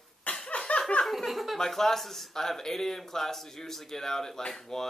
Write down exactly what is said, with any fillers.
My classes, I have eight A M classes, usually get out at like one.